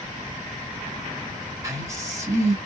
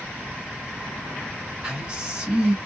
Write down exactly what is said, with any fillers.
I see.